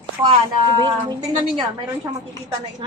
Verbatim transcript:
Kuha na, tingnan niyo, mayroon siyang makikita na ito.